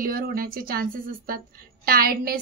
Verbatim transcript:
failure होण्याचे chances असतात, tiredness